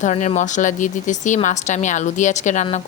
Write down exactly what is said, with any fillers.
ধরনের মশলা দিয়ে দিতেছি। মাছটা আমি আলু দিয়ে আজকে রান্না